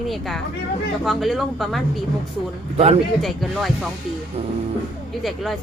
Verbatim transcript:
นี่กะเจ้าของก็เลยลงประมาณปีหกสิบตอนอยู่ใจเกินร้อยสองปีอยู่ใจเกินร้อย